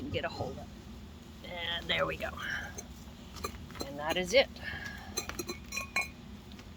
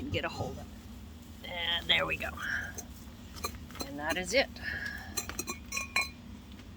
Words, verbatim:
get a hold of it. And there we go. And that is it.